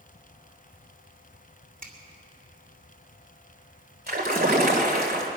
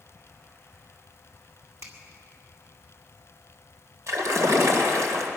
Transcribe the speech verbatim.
(no speech)